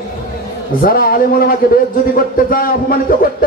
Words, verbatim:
যারা আলেম ওলামাকে বেইজ্জতি করতে চায়, অপমানিত করতে